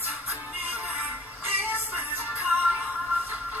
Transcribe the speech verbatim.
(no speech)